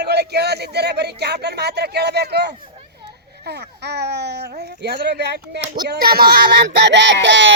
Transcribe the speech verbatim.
ಕೇಳೋದಿದ್ದರೆ ಬರೀ ಕ್ಯಾಪ್ಟನ್ ಮಾತ್ರ ಕೇಳಬೇಕು. ಯಾವ್ದ್ರ ಬ್ಯಾಟ್ಸ್ಮನ್ ಉತ್ತಮವಾದಂತ ಬ್ಯಾಟ್